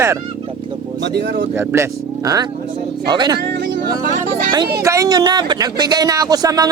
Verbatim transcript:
God bless. Ha? Okay na. Ay, kain nyo na. Nagbigay na ako sa mga